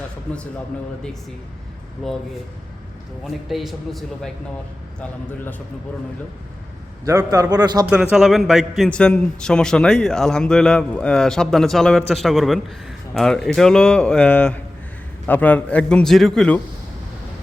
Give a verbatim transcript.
স্বপ্ন ছিল, আপনার কথা দেখছি ব্লগে, তো অনেকটাই স্বপ্ন ছিল বাইক নেওয়ার, তো আলহামদুলিল্লাহ স্বপ্ন পূরণ হইল। যাই হোক, তারপরে সাবধানে চালাবেন, বাইক কিনছেন সমস্যা নাই, আলহামদুলিল্লাহ সাবধানে চালাবার চেষ্টা করবেন। আর এটা হলো আপনার একদম জিরো কিলো,